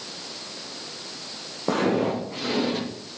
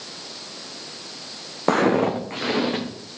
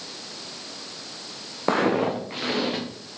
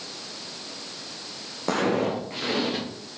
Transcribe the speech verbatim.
(no speech)